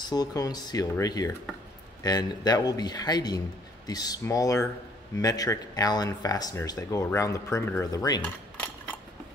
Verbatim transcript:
silicone seal right here, and that will be hiding the smaller metric Allen fasteners that go around the perimeter of the ring.